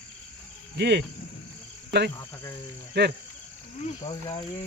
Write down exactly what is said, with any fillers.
जी फिर